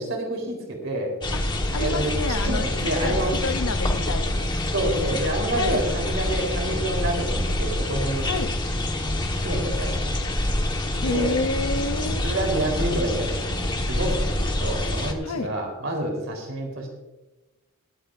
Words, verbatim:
下にこう火つけて、ありますね、あの一人鍋みたいな。そうそうそう、で、あの中で先がね、紙状になるんですけど、そこに火をつけて、で、下にやってみるだけですごいんですけど、毎日がまず刺身として